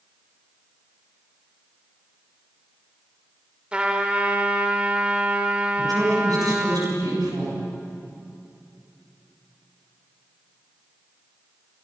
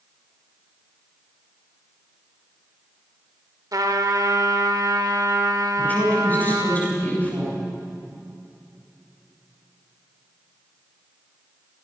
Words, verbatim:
Which one is this supposed to be for?